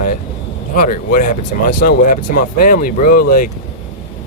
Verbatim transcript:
my daughter? What happened to my son? What happened to my family, bro? Like,